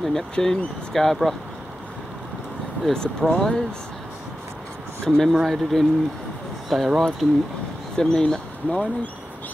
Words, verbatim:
The Neptune, Scarborough, the Surprise, commemorated in, they arrived in seventeen ninety.